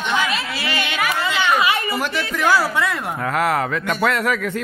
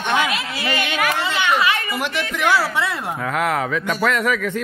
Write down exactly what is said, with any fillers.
¿Cómo estoy privado para él? Ajá, puede ser que sí.